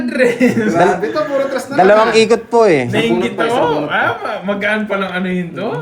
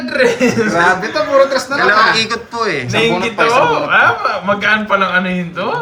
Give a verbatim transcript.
Grabe to, puro tres na lang. Dalawang ikot po eh. Naingit to. Ah, magkaan pa lang ano yun to?